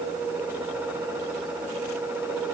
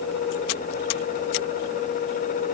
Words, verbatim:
(no speech)